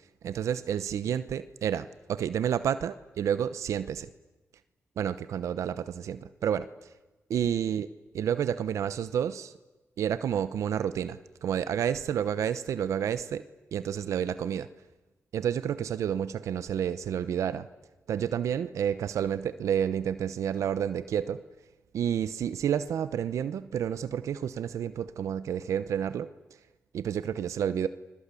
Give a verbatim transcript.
Entonces el siguiente era, ok, deme la pata y luego siéntese. Bueno, que cuando da la pata se sienta, pero bueno. Y, y luego ya combinaba esos dos y era como, como una rutina, como de haga este, luego haga este y luego haga este y entonces le doy la comida. Y entonces yo creo que eso ayudó mucho a que no se le, se le olvidara. Yo también, eh, casualmente, le, le intenté enseñar la orden de quieto y sí, sí la estaba aprendiendo, pero no sé por qué, justo en ese tiempo como que dejé de entrenarlo y pues yo creo que ya se la olvidó.